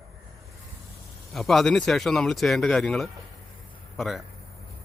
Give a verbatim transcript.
അപ്പോൾ അതിന് ശേഷം നമ്മൾ ചെയ്യേണ്ട കാര്യങ്ങൾ പറയാം.